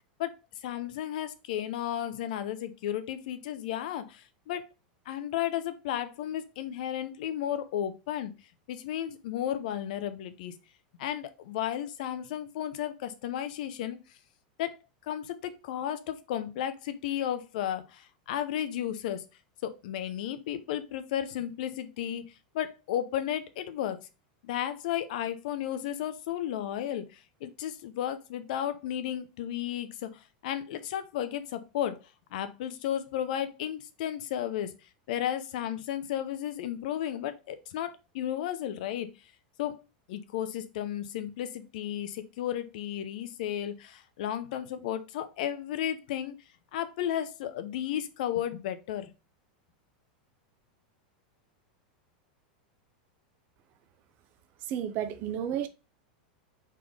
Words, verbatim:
But Samsung has Knox and other security features, yeah. But Android as a platform is inherently more open, which means more vulnerabilities. And while Samsung phones have customization, that comes at the cost of complexity of uh, average users. So many people prefer simplicity, but open it, it works. That's why iPhone users are so loyal. It just works without needing tweaks. And let's not forget support. Apple stores provide instant service, whereas Samsung service is improving, but it's not universal, right? So ecosystem, simplicity, security, resale, long-term support, so everything Apple has uh, these covered better. See, but innovation